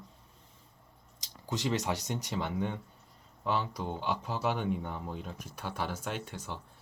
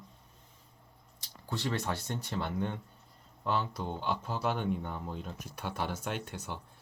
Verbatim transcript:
구십에 사십 센티미터에 맞는 어항도 아쿠아가든이나 뭐 이런 기타 다른 사이트에서